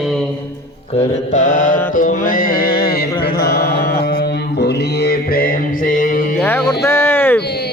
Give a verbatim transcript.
करता तुम्हें प्रणाम। बोलिए प्रेम से जय गुरुदेव।